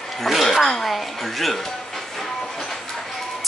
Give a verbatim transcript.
很热哎，很热。